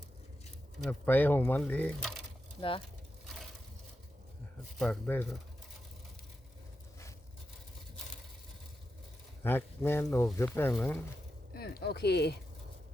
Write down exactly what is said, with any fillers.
ไปของมันเองเหรอปากได้แล้วหักแม่นอกจะแป้งนะอืมโอเค